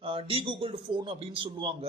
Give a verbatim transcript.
D கூகுள்டு phone அப்படின்னு சொல்லுவாங்க.